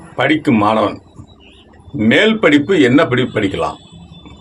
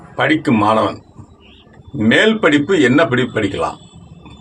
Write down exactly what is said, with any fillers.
படிக்கும் மாணவன் மேல் படிப்பு என்ன படிப்பு படிக்கலாம்?